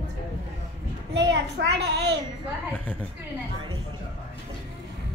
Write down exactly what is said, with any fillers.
Leah, try to aim. Go ahead. Scoot in it.